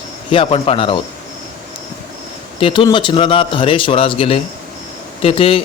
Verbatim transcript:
हे आपण पाहणार आहोत. तेथून मच्छिंद्रनाथ हरेश्वरास गेले. तेथे